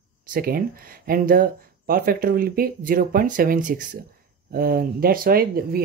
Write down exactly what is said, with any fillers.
second, and the power factor will be zero point seven six. Uh, that's why we